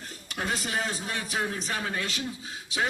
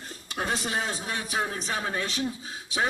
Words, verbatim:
This allows later examination. So